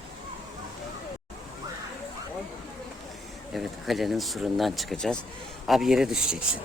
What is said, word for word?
Evet, kalenin surundan çıkacağız. Abi yere düşeceksin.